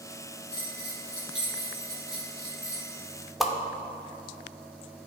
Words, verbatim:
(no speech)